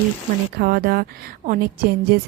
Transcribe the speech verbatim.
মানে খাওয়া দাওয়া অনেক চেঞ্জেস